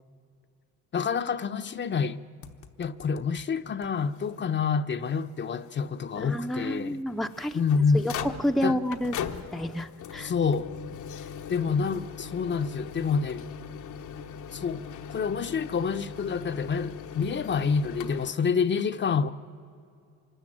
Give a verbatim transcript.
なかなか楽しめない。いや、これ面白いかな、どうかなって迷って終わっちゃうことが多くて。ああ、わかりうんうます。予ん。告でだ、終わるみたいな。そう。でもなん、そうなんですよ。でもね、そう、これ面白いか面白くないかって迷う見ればいいのに、でもそれでにじかん